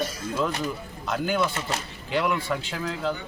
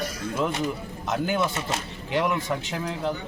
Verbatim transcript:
ఈరోజు అన్ని వసతులు కేవలం సంక్షేమమే కాదు,